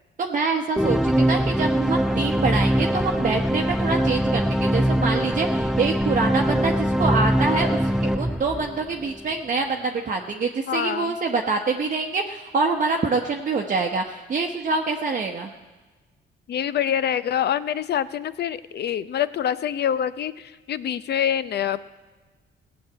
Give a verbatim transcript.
तो मैं ऐसा सोच रही थी ना कि जब हम टीम बढ़ाएंगे तो हम बैठने में थोड़ा चेंज कर लेंगे। जैसे मान लीजिए एक पुराना बंदा जिसको आता है उसके वो दो बंदों के बीच में एक नया बंदा बिठा देंगे, जिससे हाँ। कि वो उसे बताते भी रहेंगे और हमारा प्रोडक्शन भी हो जाएगा। ये सुझाव कैसा रहेगा? ये भी बढ़िया रहेगा। और मेरे हिसाब से ना फिर मतलब थोड़ा सा ये होगा कि जो बीच में